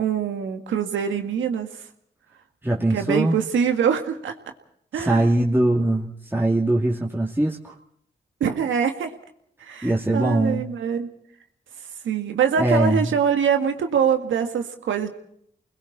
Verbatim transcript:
um cruzeiro em Minas, Já que é bem pensou? possível. Sair do, sair do Rio São Francisco? É. Ia ser Ai, bom. né? Sim, mas aquela É, região ali é muito boa dessas coisas,